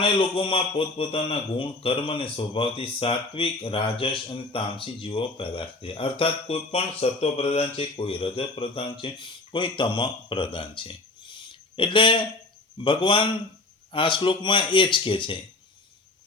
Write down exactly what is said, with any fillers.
લોકોમાં પોતપોતાના ગુણ, કર્મ અને સ્વભાવથી સાત્વિક, રાજસ અને તામસી જીવો પેદા થયા. અર્થાત કોઈ પણ સત્વ પ્રધાન છે, કોઈ રજ પ્રધાન છે, કોઈ તમ પ્રધાન છે. એટલે ભગવાન આ શ્લોકમાં એ જ કહે છે